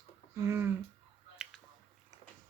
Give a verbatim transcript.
Hmm.